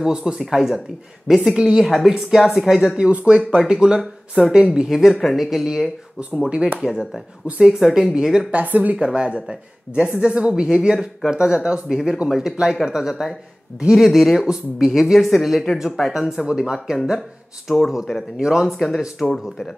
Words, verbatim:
वो उसको सिखाई जाती है। बेसिकली ये हैबिट्स क्या सिखाई जाती है, उसको एक पर्टिकुलर सर्टेन बिहेवियर करने के लिए उसको मोटिवेट किया जाता है, उससे एक सर्टेन बिहेवियर पैसिवली करवाया जाता है। जैसे जैसे वो बिहेवियर करता जाता है, उस बिहेवियर को मल्टीप्लाई करता जाता है, धीरे धीरे उस बिहेवियर से रिलेटेड जो पैटर्न्स है वो दिमाग के अंदर स्टोर्ड होते रहते हैं, न्यूरॉन्स के अंदर स्टोर्ड होते रहते हैं।